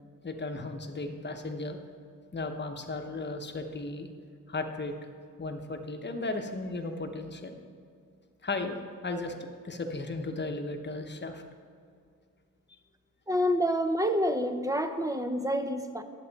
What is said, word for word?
It announced the passenger. The palms are uh, sweaty, heart rate one forty-eight, embarrassing, you know, potential. Hi, I'll just disappear into the elevator shaft. And uh, mine will track my anxiety spike.